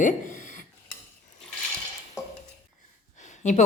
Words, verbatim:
இப்போ